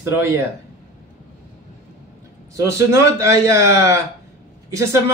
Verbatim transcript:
Destroyer. So sunod ay uh, isa sa mga